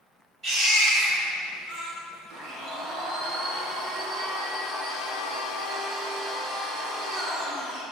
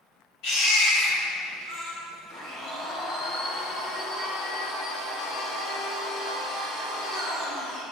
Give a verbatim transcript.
(no speech)